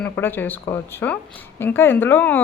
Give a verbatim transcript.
కూడా చేసుకోవచ్చు. ఇంకా ఇందులో